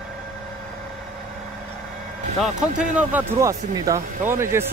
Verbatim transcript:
자, 컨테이너가 들어왔습니다. 저거는 이제